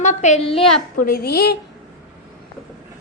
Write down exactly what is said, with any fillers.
మా పెళ్ళి అప్పుడు ఇది